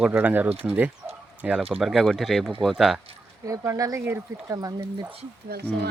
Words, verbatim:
కొట్టడం జరుగుతుంది. ఇవాళ కొబ్బరికాయ కొట్టి రేపు కోత రేపు పండాలి ఇరిపిస్తాం. మిర్చి